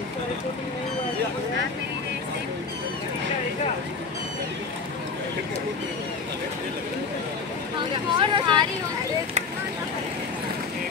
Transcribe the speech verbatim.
और भारी हो